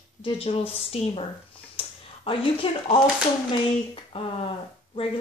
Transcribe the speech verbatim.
digital steamer. Uh, you can also make uh, regular